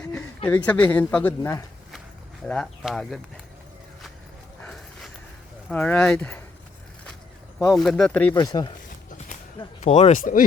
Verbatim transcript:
Ibig sabihin, pagod na. Wala, pagod. Alright. Wow, ang ganda, trippers oh. Forest. Uy!